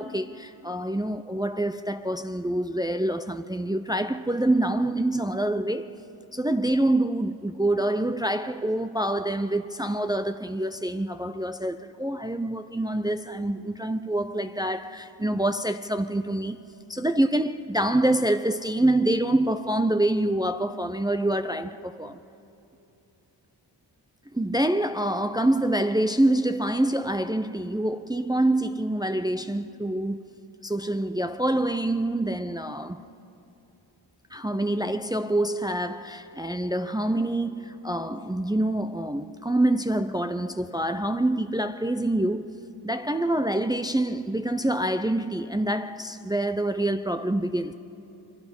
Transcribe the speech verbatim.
okay, uh, you know, what if that person does well or something, you try to pull them down in some other way so that they don't do good, or you try to overpower them with some or the other thing you're saying about yourself, that oh, I am working on this, I'm trying to work like that, you know, boss said something to me, so that you can down their self-esteem and they don't perform the way you are performing or you are trying to perform. Then uh, comes the validation, which defines your identity. You keep on seeking validation through social media following, then uh, how many likes your post have, and uh, how many um, you know um, comments you have gotten so far, how many people are praising you. That kind of a validation becomes your identity, and that's where the real problem begins.